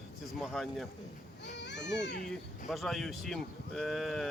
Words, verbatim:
ці змагання. Ну і бажаю всім